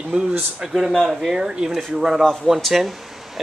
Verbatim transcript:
It moves a good amount of air even if you run it off one ten.